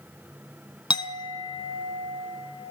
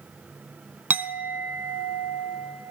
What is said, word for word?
(no speech)